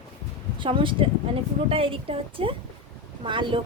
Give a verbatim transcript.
সমস্ত মানে পুরোটা এদিকটা হচ্ছে মা লোক